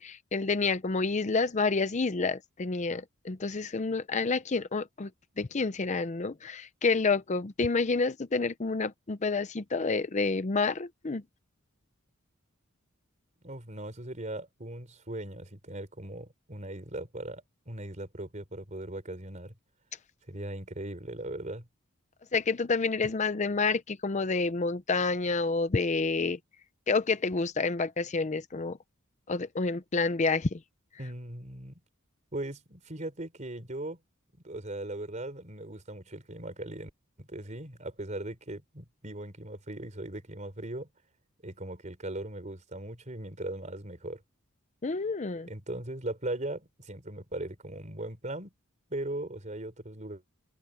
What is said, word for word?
Él tenía como islas, varias islas tenía. Entonces, uno, ¿a la quién, o- o de quién serán, no? Qué loco. ¿Te imaginas tú tener como una, un pedacito de, de mar? Mm. Uf, no, eso sería un sueño, así tener como una isla para, una isla propia para poder vacacionar. Sería increíble, la verdad. O sea que tú también eres más de mar que como de montaña o de... que- o que te gusta en vacaciones, como, o, de- o en plan viaje. Mm, pues fíjate que yo, o sea, la verdad me gusta mucho el clima caliente, sí, a pesar de que vivo en clima frío y soy de clima frío, eh, como que el calor me gusta mucho y mientras más mejor. Mm. Entonces la playa siempre me parece como un buen plan, pero, o sea, hay otros lugares